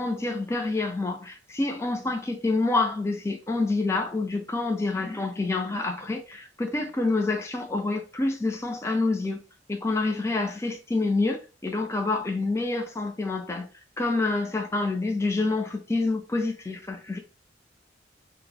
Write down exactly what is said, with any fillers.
dire derrière moi. Si on s'inquiétait moins de ces on-dit-là ou du quand dira-t-on qui viendra après, peut-être que nos actions auraient plus de sens à nos yeux et qu'on arriverait à s'estimer mieux et donc avoir une meilleure santé mentale. Comme euh, certains le disent, du je m'en foutisme positif.